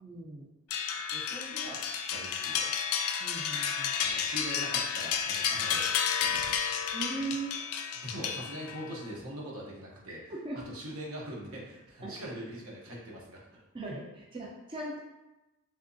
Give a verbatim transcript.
うん。で、それでは、大好きで、仕入れがなかったら、あの、でも、さすがにこの年でそんなことはできなくて、あと終電があるんで、しかるべき時間で帰ってますから。じゃあ、ちゃん